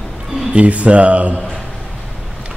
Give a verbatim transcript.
if uh,